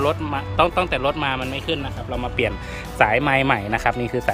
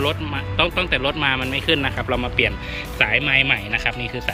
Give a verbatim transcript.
รถมาต้องตั้งแต่รถมามันไม่ขึ้นนะครับเรามาเปลี่ยนสายไมค์ใหม่นะครับนี่คือ